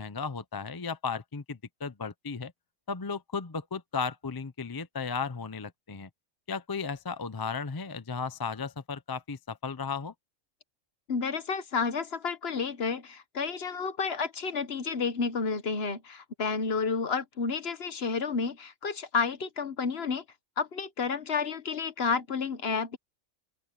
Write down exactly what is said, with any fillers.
महंगा होता है या पार्किंग की दिक्कत बढ़ती है, तब लोग खुद ब खुद कारपूलिंग के लिए तैयार होने लगते हैं। क्या कोई ऐसा उदाहरण है जहां साझा सफर काफी सफल रहा हो? दरअसल साझा सफर को लेकर कई जगहों पर अच्छे नतीजे देखने को मिलते हैं। बेंगलुरु और पुणे जैसे शहरों में कुछ आई टी कंपनियों ने अपने कर्मचारियों के लिए कार पुलिंग ऐप